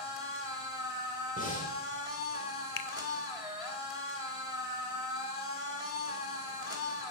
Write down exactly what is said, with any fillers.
(no speech)